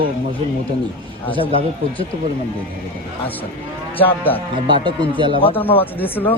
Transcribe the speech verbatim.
মজুর মতো নেই, এসব গাভী পর্যাপ্ত পরিমাণ দুধ হবে। আচ্ছা, চার দাঁত। আর বাটা কুঞ্চি আলাদা। কত নম্বর বাচ্চা দিয়েছিল?